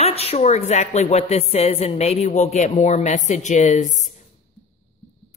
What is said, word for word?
Not sure exactly what this is, and maybe we'll get more messages